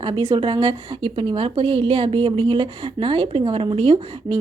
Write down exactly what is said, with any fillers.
அபி சொல்கிறாங்க. இப்போ நீ வரப்போறியா இல்லையா அபி அப்படிங்கல. நான் எப்படிங்க வர முடியும்? நீ